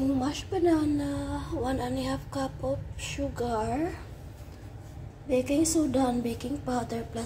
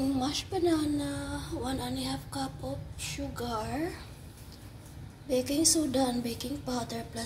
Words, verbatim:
mashed banana, one and a half cup of sugar, baking soda and baking powder plus